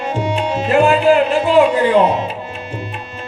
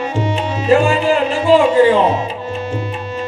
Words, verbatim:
દેવાજો દગો કર્યો